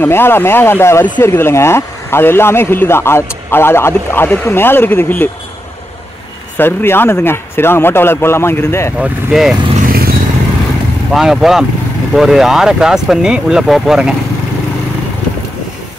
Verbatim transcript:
மேலே மேலே அந்த வரிசையாக இருக்குது இல்லைங்க, அது எல்லாமே ஹில்லு தான். அது அதுக்கு அதுக்கு மேலே இருக்குது ஹில்லு, சரியானதுங்க. சரி வாங்க மோட்டோ விளாக் போடலாமா இங்கிருந்து? ஓகே வாங்க போகலாம். இப்போ ஒரு ஆறை கிராஸ் பண்ணி உள்ளே போக போகிறேங்க.